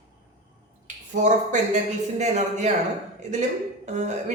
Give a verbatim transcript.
four of പെന്റക്കിൾസിൻ്റെ എനർജിയാണ് ഇതിലും